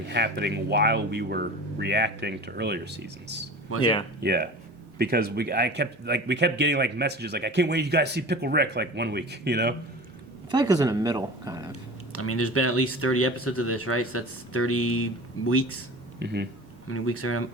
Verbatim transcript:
happening while we were reacting to earlier seasons. Was yeah. it? Yeah. Because we I kept like we kept getting like messages like, I can't wait you guys see Pickle Rick like one week, you know? I feel like it was in the middle, kind of. I mean, there's been at least thirty episodes of this, right? So that's thirty weeks. Mm-hmm. How many weeks are